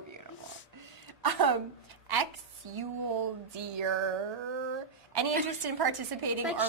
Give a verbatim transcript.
Beautiful. Um, Exuldier. Any interest in participating or